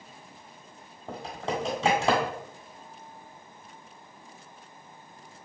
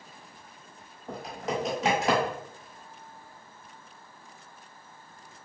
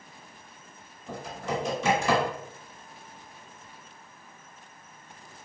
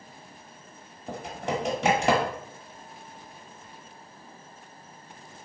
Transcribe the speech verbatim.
(no speech)